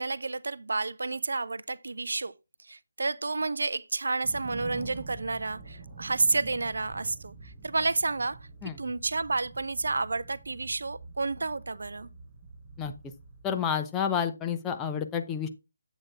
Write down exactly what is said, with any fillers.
म्हणायला गेलं तर बालपणीचा आवडता टीव्ही शो, तर तो म्हणजे एक छान असा मनोरंजन करणारा, हास्य देणारा असतो. तर मला एक सांगा, की हं, तुमच्या बालपणीचा आवडता टीव्ही शो कोणता होता बरं? नक्कीच. तर माझ्या बालपणीचा आवडता टीव्ही शो